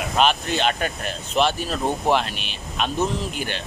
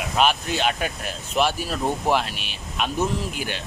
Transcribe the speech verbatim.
රාත්‍රී අටට ස්වාධීන රූපවාහිනියේ අඳුන්ගිර